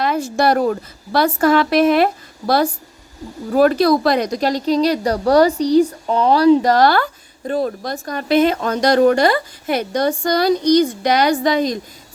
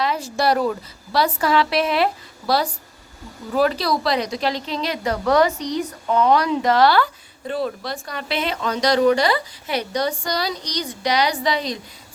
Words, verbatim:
Dash the road, बस कहाँ पे है, बस रोड के ऊपर है, तो क्या लिखेंगे, the bus is on the road, बस कहाँ पे है, ऑन द रोड है। The sun is dash the hill,